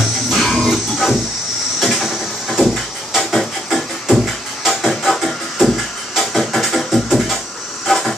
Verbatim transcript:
(no speech)